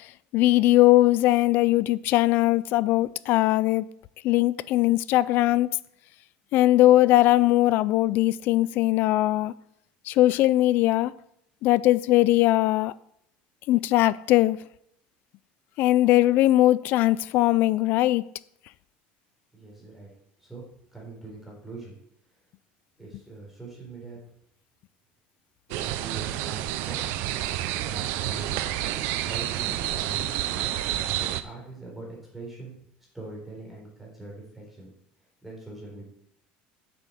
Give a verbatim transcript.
videos and uh, YouTube channels about uh, the link in Instagrams, and though there are more about these things in uh, social media, that is very uh, interactive, and there will be more transforming, right? Yes, right. So, coming to the conclusion, is uh, social media plays a part in art and how it shapes art. If art is about expression, storytelling, and cultural reflection, then social media